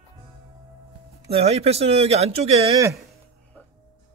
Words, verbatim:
네, 하이패스는 여기 안쪽에